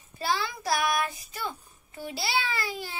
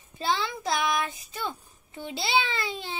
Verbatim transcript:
from class two. Today I am